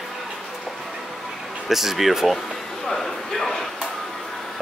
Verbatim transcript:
This is beautiful.